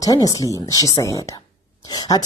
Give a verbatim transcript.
simultaneously, she said.